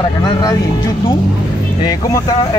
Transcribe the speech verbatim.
Para Canal Radio en YouTube. Eh, ¿Cómo está?